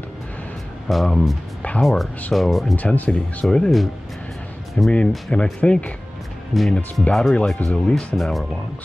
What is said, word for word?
um, power, so intensity. So it is, I mean, and I think, I mean, its battery life is at least an hour long.